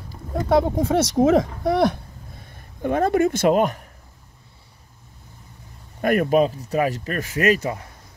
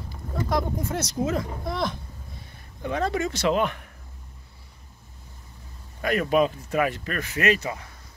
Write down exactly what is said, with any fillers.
Eu tava com frescura. Ah, agora abriu, pessoal, ó. Aí o banco de trás perfeito, ó.